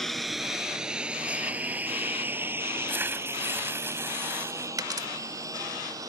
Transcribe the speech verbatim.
(no speech)